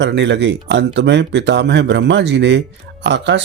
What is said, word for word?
करने लगे। अंत में पितामह ब्रह्मा जी ने आकाश